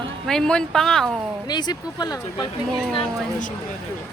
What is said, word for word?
May moon pa nga, oh. Naisip ko pala. Moon.